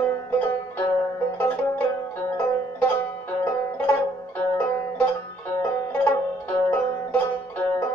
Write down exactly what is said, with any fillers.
(no speech)